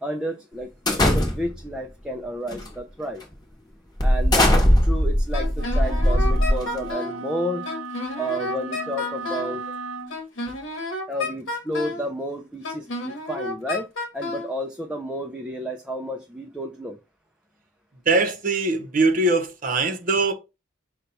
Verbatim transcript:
and that's like from which life can arise the thrive. And that's true, it's like the giant cosmic bosom and more. Uh, when we talk about uh, we explore, the more pieces we find, right? And but also the more we realize how much we don't know. That's the beauty of science, though.